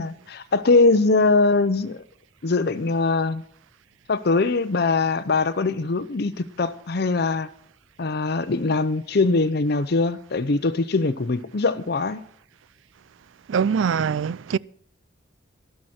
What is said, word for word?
À, thế dự, dự định ờ, sắp tới bà bà đã có định hướng đi thực tập hay là à, định làm chuyên về ngành nào chưa? Tại vì tôi thấy chuyên ngành của mình cũng rộng quá ấy. Đúng rồi,